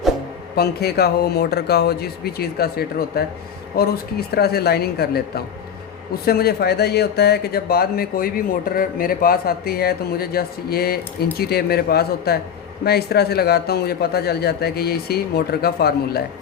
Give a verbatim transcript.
पंखे का हो, मोटर का हो, जिस भी चीज़ का स्वेटर होता है, और उसकी इस तरह से लाइनिंग कर लेता हूँ। उससे मुझे फ़ायदा ये होता है कि जब बाद में कोई भी मोटर मेरे पास आती है तो मुझे जस्ट ये इंची टेप मेरे पास होता है, मैं इस तरह से लगाता हूँ, मुझे पता चल जाता है कि ये इसी मोटर का फार्मूला है।